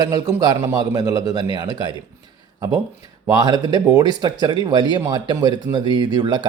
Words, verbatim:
നഷ്ടങ്ങൾക്കും കാരണമാകുമെന്നുള്ളത് തന്നെയാണ് കാര്യം. അപ്പോൾ വാഹനത്തിൻ്റെ ബോഡി സ്ട്രക്ചറിൽ വലിയ മാറ്റം വരുത്തുന്ന രീതിയിലുള്ള